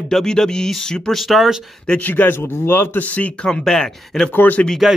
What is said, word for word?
W W E superstars that you guys would love to see come back. And of course, if you guys